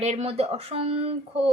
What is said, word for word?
এর মধ্যে অসংখ্য